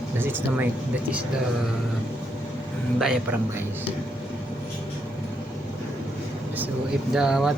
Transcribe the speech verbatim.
That is the mic. That is the um, diaphragm, guys. So if the water